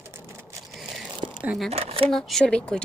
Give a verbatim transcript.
Aynen. Sonra şöyle bir koyacağım.